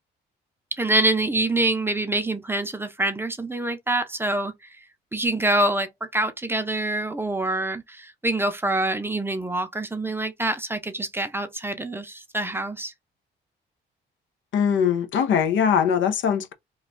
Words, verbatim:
And then in the evening, maybe making plans with a friend or something like that, so we can go, like, work out together, or we can go for an evening walk or something like that, so I could just get outside of the house. Mm, okay, yeah, no, that sounds